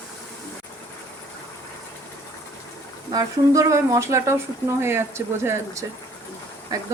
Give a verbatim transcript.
আর সুন্দরভাবে মশলাটাও শুকনো হয়ে যাচ্ছে, বোঝা যাচ্ছে।